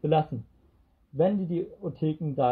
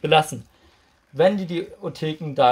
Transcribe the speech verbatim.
belassen. Wenn die Diotheken da